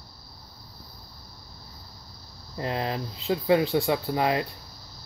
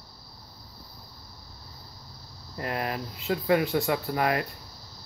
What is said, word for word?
And should finish this up tonight.